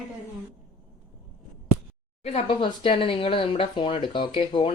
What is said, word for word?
അപ്പോൾ ഫസ്റ്റ് തന്നെ നിങ്ങൾ നമ്മുടെ ഫോൺ എടുക്കുക. Okay, phone